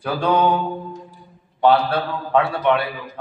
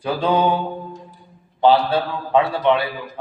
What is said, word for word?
ਜਦੋਂ ਬਾਂਦਰ ਨੂੰ ਫੜਨ ਵਾਲੇ ਲੋਕਾਂ